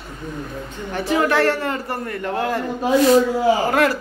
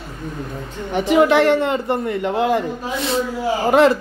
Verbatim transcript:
അച്ഛൻ മിഠായി ഒന്നും എടുത്തൊന്നുമില്ല. വളരെ